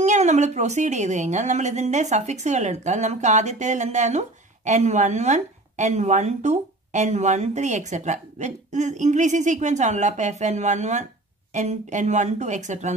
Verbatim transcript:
ഇങ്ങനെ നമ്മൾ പ്രൊസീഡ് ചെയ്ത് കഴിഞ്ഞാൽ നമ്മൾ ഇതിന്റെ സഫിക്സുകൾ എടുത്താൽ നമുക്ക് ആദ്യത്തേതിൽ എന്തായിരുന്നു N one one N one two N one three etcetera increasing sequence ആണല്ലോ. അപ്പൊ F N one one N N one two etcetera